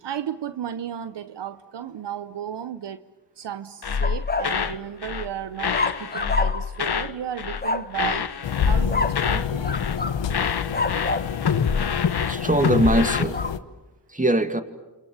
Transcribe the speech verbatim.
I do put money on that outcome. Now go home, get some sleep, and remember you are not defined by this failure, you are defined by how you respond to it. Stronger myself. Here I come.